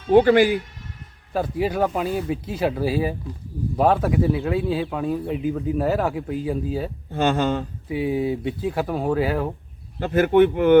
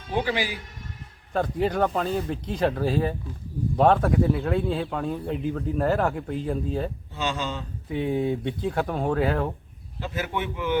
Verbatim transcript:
ਉਹ ਕਿਵੇਂ ਜੀ? ਧਰਤੀ ਹੇਠਲਾ ਪਾਣੀ ਇਹ ਵਿੱਚ ਹੀ ਛੱਡ ਰਹੇ ਹੈ, ਬਾਹਰ ਤਾਂ ਕਿਤੇ ਨਿਕਲਿਆ ਹੀ ਨਹੀਂ ਇਹ ਪਾਣੀ। ਐਡੀ ਵੱਡੀ ਨਹਿਰ ਆ ਕੇ ਪਈ ਜਾਂਦੀ ਹੈ। ਹਾਂ ਹਾਂ, ਤੇ ਵਿੱਚ ਹੀ ਖਤਮ ਹੋ ਰਿਹਾ ਉਹ। ਤਾਂ ਫਿਰ ਕੋਈ